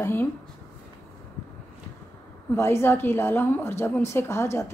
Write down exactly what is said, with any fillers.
रहीम वाइज़ा की लालहम, और जब उनसे कहा जाता